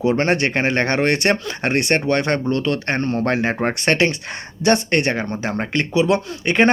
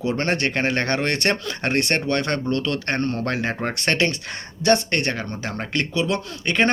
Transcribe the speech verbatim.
করবে না, যেখানে লেখা রয়েছে reset wifi Bluetooth and mobile network settings. Just এই জায়গার মধ্যে আমরা ক্লিক করব। এখানে